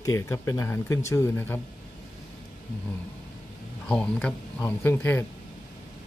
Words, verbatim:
เกตครับเป็นอาหารขึ้นชื่อนะครับหอมครับหอมเครื่องเทศ